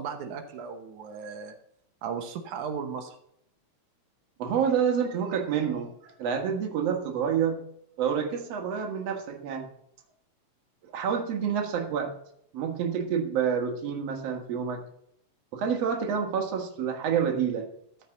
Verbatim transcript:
بعد الاكل او او الصبح اول ما اصحى. ما هو ده لازم تفكك منه، العادات دي كلها بتتغير، لو ركزت هتغير من نفسك يعني. حاول تدي لنفسك وقت، ممكن تكتب روتين مثلا في يومك، وخلي في وقت كده مخصص لحاجة بديلة.